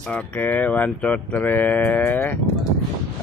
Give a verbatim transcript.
Oke, one, two, three.